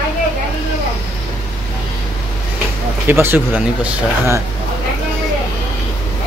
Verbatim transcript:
Iba siguro ni basta ha.